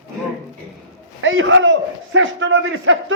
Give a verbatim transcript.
এই হলো শ্রেষ্ঠ নবীর শ্রেষ্ঠ